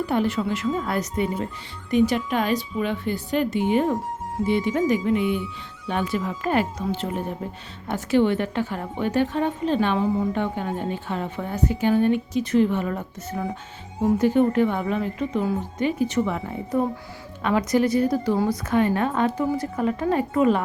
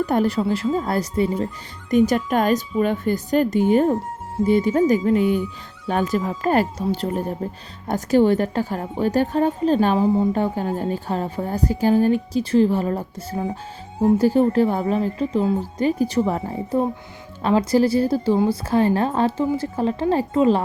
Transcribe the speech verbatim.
তাহলে সঙ্গে সঙ্গে আইস দিয়ে নেবে। তিন চারটা আইস পুরা ফেসে দিয়ে দিয়ে দিবেন, দেখবেন এই লালচে ভাবটা একদম চলে যাবে। আজকে ওয়েদারটা খারাপ, ওয়েদার খারাপ হলে না আমার মনটাও কেন জানি খারাপ হয়। আজকে কেন জানি কিছুই ভালো লাগতেছিল না। ঘুম থেকে উঠে ভাবলাম একটু তরমুজ দিয়ে কিছু বানাই। তো আমার ছেলে যেহেতু তরমুজ খায় না, আর তরমুজের কালারটা না একটু লাল